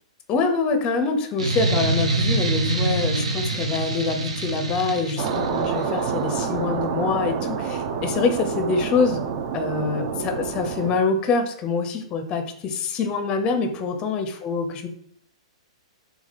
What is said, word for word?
Ouais, ouais, ouais, carrément, parce que aussi elle parlait à ma cousine, elle lui a dit: «Ouais, heu, je pense qu'elle va aller habiter là-bas et je sais pas comment je vais faire si elle est si loin de moi et tout» et c'est vrai que ça, c'est des choses, heu, ça ça fait mal au cœur parce que moi aussi je pourrais pas habiter si loin de ma mère, mais pour autant il faut que je